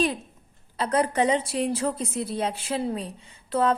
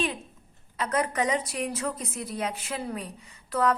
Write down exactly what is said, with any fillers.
अगर colour change हो किसी रिएक्शन में तो आप